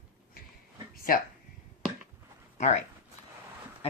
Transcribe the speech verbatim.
So, alright.